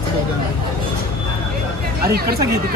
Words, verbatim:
अरे इकडचा घे.